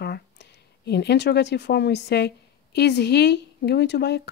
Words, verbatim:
car. In interrogative form, we say, is he going to buy a car?